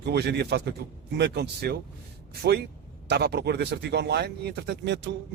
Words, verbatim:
que eu hoje em dia faço com aquilo que me aconteceu, que foi, estava à procura desse artigo online e entretanto meto